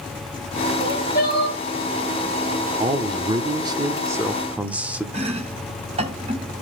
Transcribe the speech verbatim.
All riddles in self-concept.